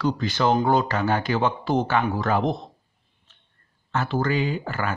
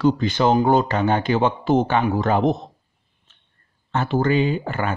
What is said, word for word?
iku bisa nglodhangake wektu kanggo rawuh. Ature